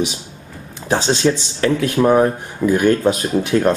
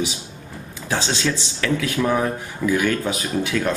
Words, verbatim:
Das ist jetzt endlich mal ein Gerät, was mit Integra